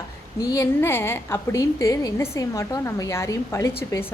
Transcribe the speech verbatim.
நீ என்ன அப்படின்ட்டு என்ன செய்ய மாட்டோம், நம்ம யாரையும் பழிச்சு பேச